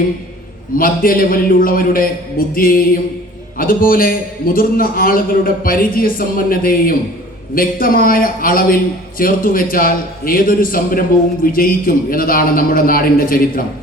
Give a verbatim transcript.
മധ്യ ലെവലിലുള്ളവരുടെ ബുദ്ധിയെയും അതുപോലെ മുതിർന്ന ആളുകളുടെ പരിചയ സമ്പന്നതയെയും വ്യക്തമായ അളവിൽ ചേർത്തുവെച്ചാൽ ഏതൊരു സംരംഭവും വിജയിക്കും എന്നതാണ് നമ്മുടെ നാടിൻ്റെ ചരിത്രം.